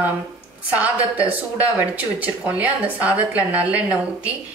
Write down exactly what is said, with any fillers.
சாதத்தை சூடா வடிச்சு வச்சிருக்கோம் இல்லையா, அந்த சாதத்துல நல்லெண்ணெய் ஊத்தி